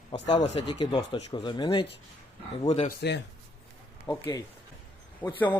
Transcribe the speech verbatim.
Осталося тільки досточку замінити і буде все окей. У цьому